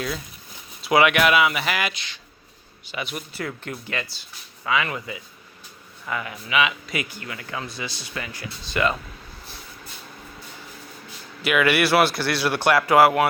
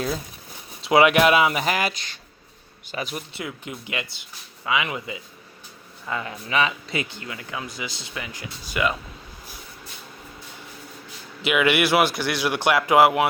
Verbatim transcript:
Here. That's what I got on the hatch. So that's what the tube cube gets. Fine with it. I am not picky when it comes to suspension. So get rid of these ones because these are the clapped out ones.